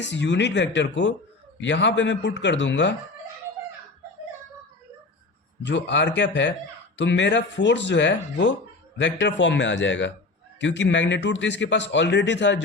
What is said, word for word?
इस unit vector को यहाँ पे मैं पुट कर दूंगा जो आर कैप है, तो मेरा फोर्स जो है वो वेक्टर फॉर्म में आ जाएगा, क्योंकि मैग्नीट्यूड तो इसके पास ऑलरेडी था